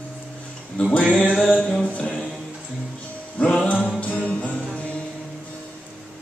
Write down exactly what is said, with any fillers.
and the way that your fingers run through life.